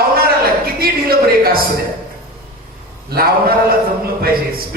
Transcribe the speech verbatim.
लावणाऱ्याला किती ढिलं ब्रेक असू द्या, लावणाऱ्याला जमलं पाहिजे.